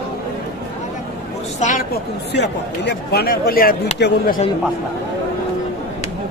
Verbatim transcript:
Sar pokok, siapa? Ini benar beli dua tiga guna saja pasta.